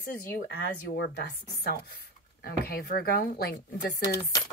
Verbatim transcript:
This is you as your best self. Okay, Virgo, like this is